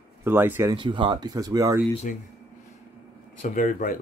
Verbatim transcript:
the light's getting too hot because we are using some very bright